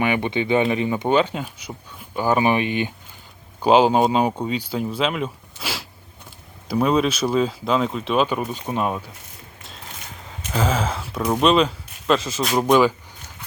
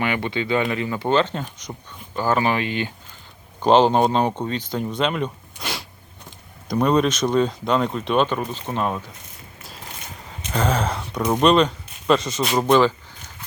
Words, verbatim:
Має бути ідеально рівна поверхня, щоб гарно її клало на однакову відстань в землю. То ми вирішили даний культиватор удосконалити. Приробили. Перше, що зробили,